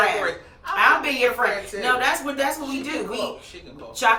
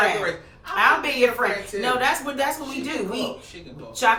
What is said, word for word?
I'll be your friend. No, that's what that's what we do. We